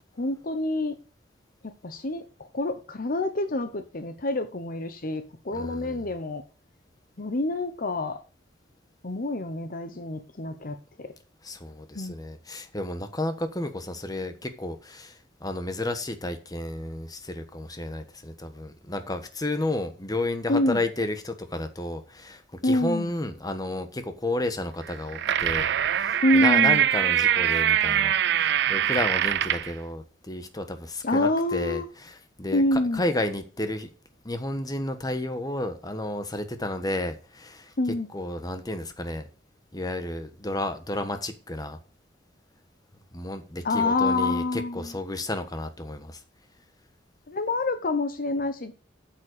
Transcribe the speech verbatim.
本当にやっぱし心体だけじゃなくってね、体力もいるし、う心の面ん。でもよりなんか思うよね、大事に生きなきゃって。そうでうん。すね。いやもうなかなか久美子さんそれ結構あの珍しい体験してるかもしれないですね、多分。なんか普通の病院でうん。働いている人とかだと、もう基うん。本あの結構高齢者の方が多くうて、な、なん。んかの事故でみたいな、で普段は元気だけどっていう人は多分あ少なくて、あ、うでかん。海外に行ってるひ日本人の対応をあのされてたので、結うん。構なんていうんですかね、いわゆるドラ、ドラマチックなもん出あ来事に結構遭遇あ。したのかなと思います。それもあるかもしれないし、